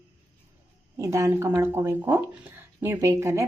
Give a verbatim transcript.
ನಿಧಾನಕ್ಕೆ ಮಾಡ್ಕೋಬೇಕು. ನೀವು ಬೇಕಾದ್ರೆ